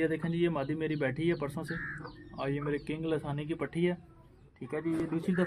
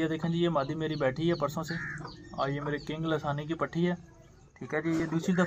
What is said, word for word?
ये देखें जी, ये मादी मेरी बैठी है परसों से और ये मेरे किंग लसानी की पट्टी है, ठीक है जी। ये दूसरी